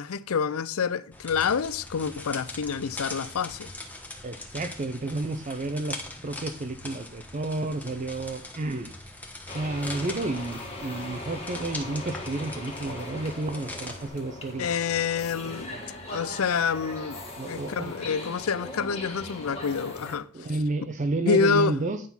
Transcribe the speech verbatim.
que van a ser claves como para finalizar la fase. Exacto, empezamos a ver en las propias películas de Thor, salió uh, Widow y, y Hawkeye y nunca estuvieron películas, ¿verdad? Ya tuvieron hasta la fase de serie. Eh, o sea, oh, oh. ¿cómo se llama? Scarlett Johansson, Black Widow, ajá. El, salió en el dos